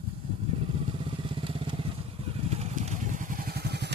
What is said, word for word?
(no speech)